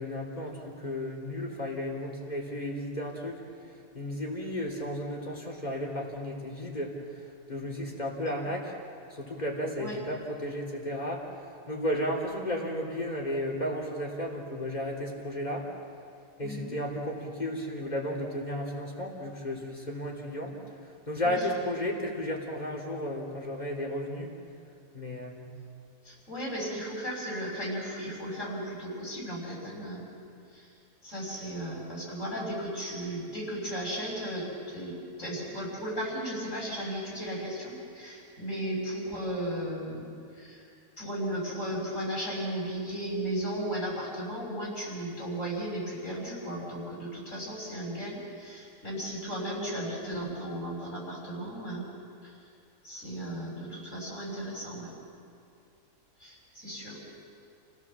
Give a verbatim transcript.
Il y a un peu un truc euh, nul, enfin il avait, montré, il avait fait visiter un truc, il me disait oui c'est en zone de tension, je suis arrivé, le parking était vide, donc je me suis dit que c'était un peu l'arnaque, surtout que la place elle n'était ouais. pas protégée, et cetera. Donc voilà, j'ai l'impression que l'agent immobilier n'avait pas grand chose à faire, donc bah, j'ai arrêté ce projet-là, et que c'était un peu compliqué aussi au niveau de la banque d'obtenir un financement, vu que je suis seulement étudiant. Donc j'ai arrêté ce projet, peut-être que j'y retournerai un jour euh, quand j'aurai des revenus, mais... Euh... Oui, bah, ce qu'il faut faire, c'est le... enfin, il, faut, il faut le faire le plus tôt possible en fait. Ça c'est euh, parce que voilà, dès que tu, dès que tu achètes, euh, pour le parking, je ne sais pas, j'ai jamais étudié la question, mais pour, euh, pour, une, pour, pour un achat immobilier, une maison ou un appartement, au moins tu, ton loyer n'est plus perdu, quoi. Donc de toute façon, c'est un gain, même si toi-même tu habites dans ton, dans ton appartement, hein, c'est euh, de toute façon intéressant. Ouais. C'est sûr.